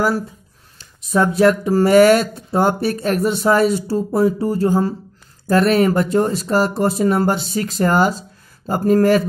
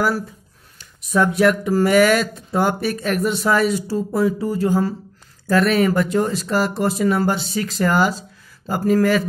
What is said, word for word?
Subject math topic exercise two point two जो हम कर रहे हैं बच्चों, इसका क्वेश्चन नंबर सिक्स है आज। तो अपनी मैथ